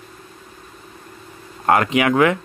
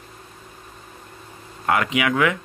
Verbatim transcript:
আর কি আঁকবে?